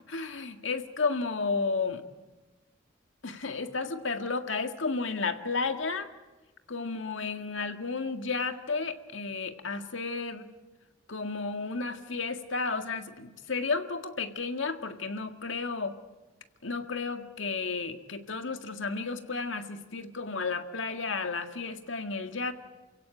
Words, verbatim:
Es como está súper loca, es como en la playa, como en algún yate, eh, hacer como una fiesta, o sea, sería un poco pequeña porque no creo, no creo que, que todos nuestros amigos puedan asistir como a la playa, a la fiesta en el yate.